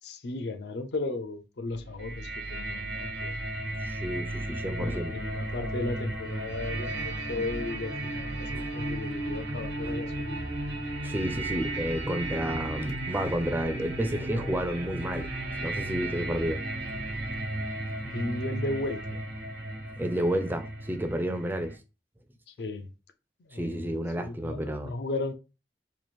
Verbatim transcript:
Sí, ganaron, pero por los ahorros que tenían, ¿no? Que Sí, sí, sí, cien por ciento. en una parte de la temporada la afectó y al final casi que iba acabando la gasolina. Sí, sí, sí. eh, contra, va, contra el, el P S G jugaron muy mal. No sé si viste el partido. Y el de vuelta, El de vuelta, sí, que perdieron penales. sí. Sí, sí, sí, una eh, sí, lástima, no, no pero jugaron